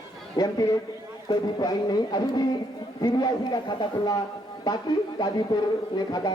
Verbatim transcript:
MT कोई भी point नहीं, अभी भी सीबीआईसी का खाता खुलना बाकी, कादीपुर ने खाता